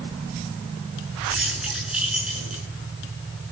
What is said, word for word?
(no speech)